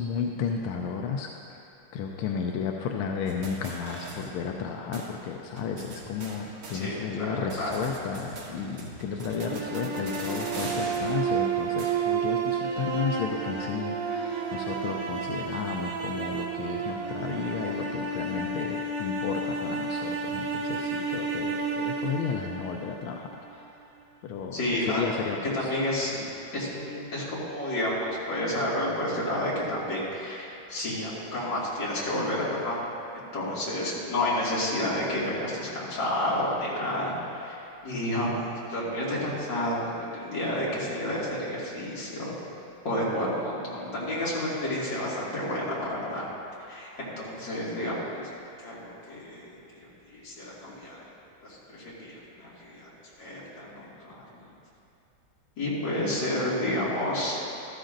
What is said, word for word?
muy tentadoras, creo que me iría por la de nunca más volver a trabajar, porque, ¿sabes? Es como tienes sí, la vida resuelta y tienes la vida resuelta y todo está a tu alcance, entonces podrías disfrutar más de lo que en sí nosotros consideramos como lo que es nuestra vida y lo que realmente importa para nosotros. Entonces sí, creo que escogería la de no volver a trabajar, pero Sí, sería, sería también, que otra cosa. también es, es, es como, digamos, puede ser algo por este lado de que también, si ya nunca más tienes que volver a trabajar, entonces no hay necesidad de que ya estés cansado ni nada. Y digamos, dormirte cansado, el día de que se de hacer ejercicio o de jugar un montón, también es una experiencia bastante buena, la verdad. Entonces, digamos, es algo que, que yo quisiera cambiar, pues preferir una actividad despierta, ¿no? Y puede ser, digamos,